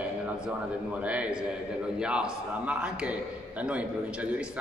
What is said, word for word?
nella zona del Nuorese, dello Iastra, ma anche da noi in provincia di Oristano.